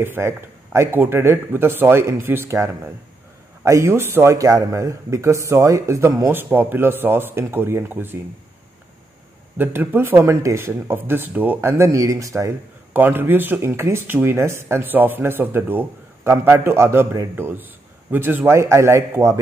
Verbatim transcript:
effect, I coated it with a soy infused caramel. I used soy caramel because soy is the most popular sauce in Korean cuisine. The triple fermentation of this dough and the kneading style contributes to increased chewiness and softness of the dough compared to other bread doughs, which is why I like Kwabe